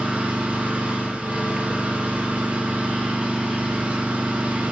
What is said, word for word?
(no speech)